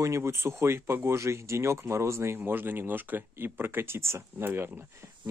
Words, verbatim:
Какой-нибудь сухой, погожий денек, морозный, можно немножко и прокатиться, наверное.